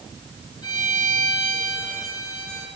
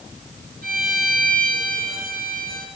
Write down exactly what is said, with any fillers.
(no speech)